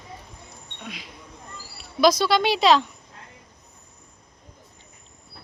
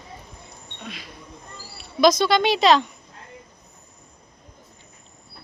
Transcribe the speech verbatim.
बसू का मी इथं?